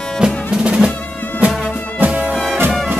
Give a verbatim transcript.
(no speech)